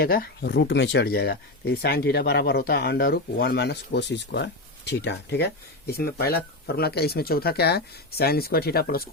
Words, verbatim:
Root में चढ़ जाएगा। तो ये साइन थीटा बराबर होता है under root one minus cos square theta. ठीक है, इसमें पहला फॉर्मूला क्या, इसमें चौथा क्या है, साइन स्क्वायर थीटा प्लस